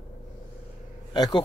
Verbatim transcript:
Ecco